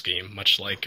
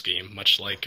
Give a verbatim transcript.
game, much like